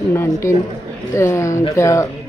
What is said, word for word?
nineteen का